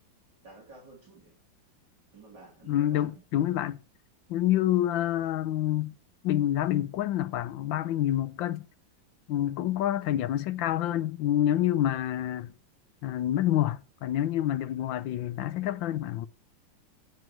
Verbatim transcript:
Đã cao hơn chút nhỉ? Nhưng mà bạn Ừ, theo đúng bạn. đúng với bạn. Như ờ, bình giá bình quân là khoảng ba mươi nghìn một cân. Ừ, cũng có thời điểm nó sẽ cao hơn nếu như mà à, mất mùa, còn nếu như mà được mùa thì giá sẽ thấp hơn khoảng